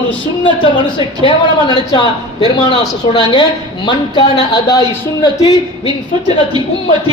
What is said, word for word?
ஒரு சுன்னத்தை மனுஷன் கேவலமா நினைச்சா பெருமானார் சொல்றாங்க மன் கான அதாயி சுன்னதி மின் ஃபித்னதி உம்மதி